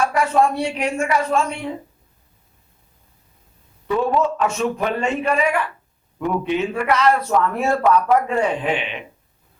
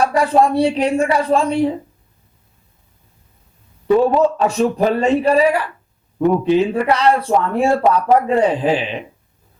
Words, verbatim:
आपका स्वामी है, केंद्र का स्वामी है, तो वो अशुभ फल नहीं करेगा। वो केंद्र का स्वामी पापग्रह है,